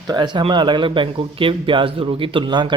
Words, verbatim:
तो ऐसे हमें अलग अलग बैंकों के ब्याज दरों की तुलना कर